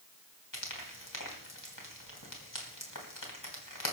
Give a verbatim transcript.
(no speech)